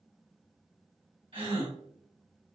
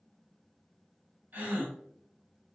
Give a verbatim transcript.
(no speech)